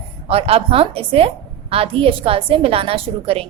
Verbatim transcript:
और अब हम इसे आधी अशकाल से मिलाना शुरू करेंगे।